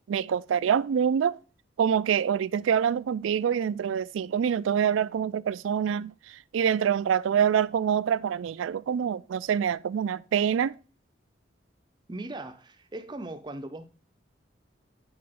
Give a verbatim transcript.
me costaría un mundo, como que ahorita estoy hablando contigo y dentro de cinco minutos voy a hablar con otra persona y dentro de un rato voy a hablar con otra. Para mí es algo como, no sé, me da como una pena. Mira, es como cuando vos